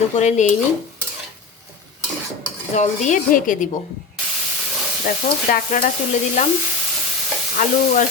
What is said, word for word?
করে নেইনি, জল দিয়ে ঢেকে দিব। দেখো ঢাকনাটা তুলে দিলাম। আলু আর